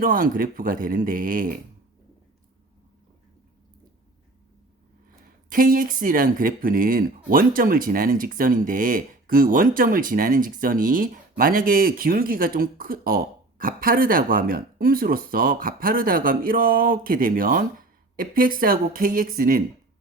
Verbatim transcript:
이러한 그래프가 되는데 케이엑스라는 그래프는 원점을 지나는 직선인데 그 원점을 지나는 직선이 만약에 기울기가 좀 크, 어, 가파르다고 하면 음수로서 가파르다고 하면 이렇게 되면 에프엑스하고 케이엑스는